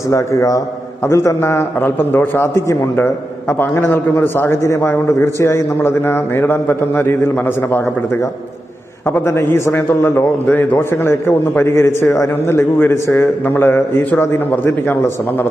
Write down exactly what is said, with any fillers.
മനസ്സിലാക്കുക. അതിൽ തന്നെ ഒരല്പം ദോഷാധിക്യമുണ്ട്. അപ്പം അങ്ങനെ നിൽക്കുന്ന ഒരു സാഹചര്യമായതുകൊണ്ട് തീർച്ചയായും നമ്മളതിനെ നേരിടാൻ പറ്റുന്ന രീതിയിൽ മനസ്സിനെ പാകപ്പെടുത്തുക. അപ്പം തന്നെ ഈ സമയത്തുള്ള ലോ ദോഷങ്ങളെയൊക്കെ ഒന്ന് പരിഹരിച്ച് അതിനൊന്ന് ലഘൂകരിച്ച് നമ്മൾ ഈശ്വരാധീനം വർദ്ധിപ്പിക്കാനുള്ള ശ്രമം നടത്തുക.